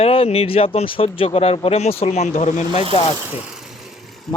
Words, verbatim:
নির্যাতন সহ্য করার পরে মুসলমান ধর্মের মধ্যে আসছে।